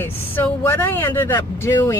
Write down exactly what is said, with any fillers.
So what I ended up doing